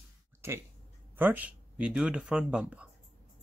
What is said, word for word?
Okay, first we do the front bumper.